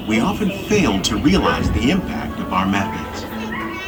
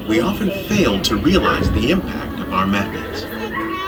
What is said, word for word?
We often fail to realize the impact of our methods.